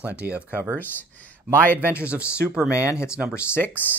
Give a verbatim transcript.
Plenty of covers. My Adventures of Superman hits number six.